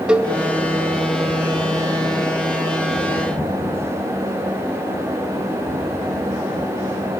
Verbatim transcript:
(no speech)